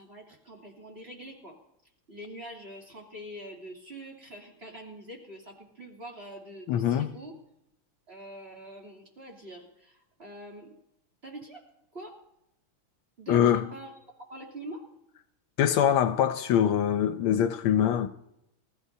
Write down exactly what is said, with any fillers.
va être complètement déréglé, quoi. Les nuages seront faits de sucre caramélisé, peu, ça peut plus voir de, de Mhm. sirop. Euh, quoi dire euh, T'avais dit quoi d'autre Euh, par rapport au climat? Quel sera l'impact sur euh, les êtres humains?